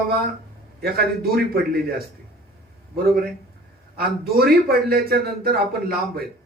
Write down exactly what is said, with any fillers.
एखादी दोरी पडलेली असते, बरोबर आहे, आणि दोरी पडल्याच्या नंतर आपण लांब आहेत,